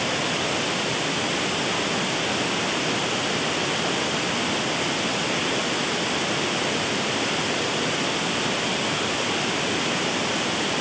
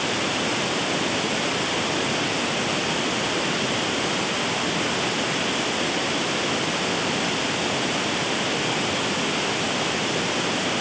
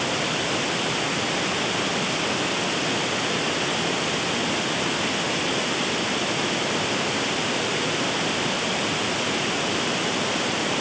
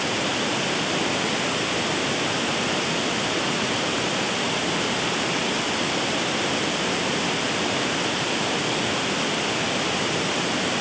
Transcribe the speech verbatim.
(no speech)